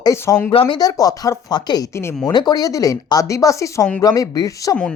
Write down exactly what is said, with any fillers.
এই সংগ্রামীদের কথার ফাঁকেই তিনি মনে করিয়ে দিলেন আদিবাসী সংগ্রামী বিরসা মুন্ডা